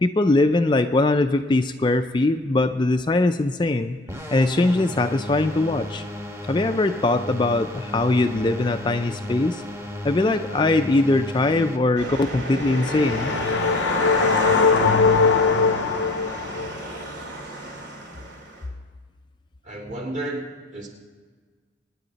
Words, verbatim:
People live in like one hundred fifty square feet, but the design is insane, and it's strangely satisfying to watch. Have you ever thought about how you'd live in a tiny space? I feel like I'd either thrive or go completely insane. I wondered is